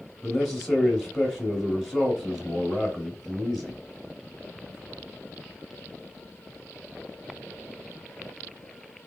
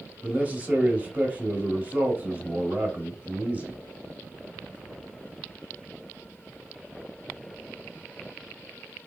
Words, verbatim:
The necessary inspection of the results is more rapid and easy.